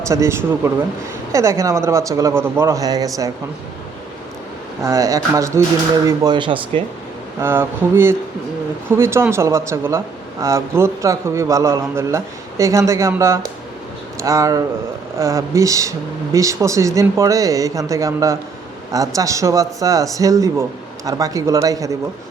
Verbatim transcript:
বাচ্চা দিয়ে শুরু করবেন। এই দেখেন আমাদের বাচ্চাগুলো কত বড় হয়ে গেছে, এখন এক মাস দুই দিন মেবি বয়স আজকে। খুবই খুবই চঞ্চল বাচ্চাগুলা, গ্রোথটা খুবই ভালো আলহামদুলিল্লাহ। এখান থেকে আমরা আর বিশ বিশ পঁচিশ দিন পরে এখান থেকে আমরা চারশো বাচ্চা সেল দিব, আর বাকিগুলো রাইখা দিব।